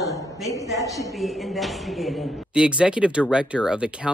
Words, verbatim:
Maybe that should be investigated. The executive director of the Council